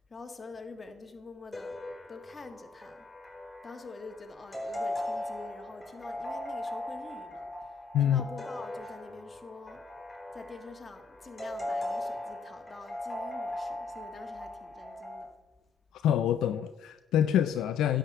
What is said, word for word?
然后所有的日本人就是默默的都看着他。当时我就觉得哦有点冲击，然后听到因为那个时候会日语嘛，听到播报就在那边说在电车上尽量把你的手机调到静音模式，所以我当时还挺震惊的。好，我懂了，但确实啊，这样